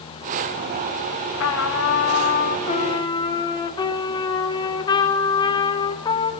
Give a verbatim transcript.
(no speech)